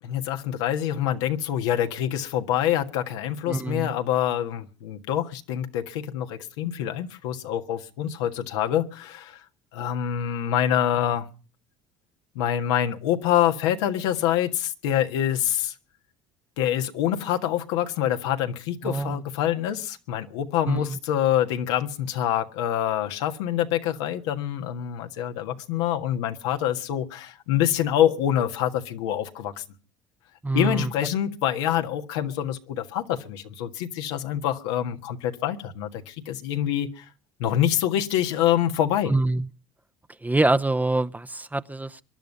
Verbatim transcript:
Bin jetzt achtunddreißig und man denkt so: „Ja, der Krieg ist vorbei, hat gar keinen Einfluss mehr“, Mhm. aber, hm, doch, ich denke, der Krieg hat noch extrem viel Einfluss auch auf uns heutzutage. Ähm, meine mein mein Opa väterlicherseits, der ist der ist ohne Vater aufgewachsen, weil der Vater im Krieg gefa Oh. gefallen ist. Mein Opa Mhm. musste den ganzen Tag, äh, schaffen in der Bäckerei dann, ähm, als er halt erwachsen war und mein Vater ist so 'n bisschen auch ohne Vaterfigur aufgewachsen. Mhm. Dementsprechend war er halt auch kein besonders guter Vater für mich und so zieht sich das einfach, ähm, komplett weiter, ne? Der Krieg ist irgendwie noch nicht so richtig, ähm, vorbei. Mhm. Okay, also was hat es